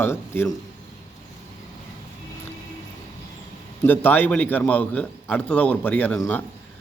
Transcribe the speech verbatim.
தீரும். இந்த தாய் வழி கர்மாவுக்கு அடுத்ததாக ஒரு பரிகாரம் என்ன,